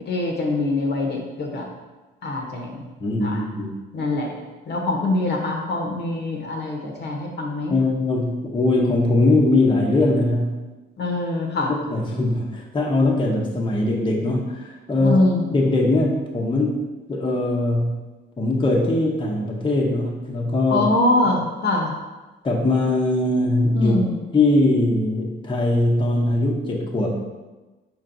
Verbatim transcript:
ที่จะมีในวัยเด็กเกี่ยวกับอาแจงค่ะนั่นแหละแล้วของคุณดีล่ะคะพอมีอะไรจะแชร์ให้ฟังไหมโอ้ยของผมนี่มีหลายเรื่องนะครับเออค่ะถ้าเอาตั้งแต่แบบสมัยเด็กๆเนาะเออเด็กๆเนี่ยผมมันเออผมเกิดที่ต่างประเทศเนาะแล้วก็อ๋อค่ะกลับมาอยู่ที่ไทยตอนอายุเจ็ดขวบ